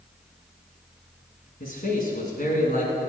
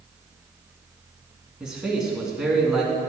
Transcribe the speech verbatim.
His face was very like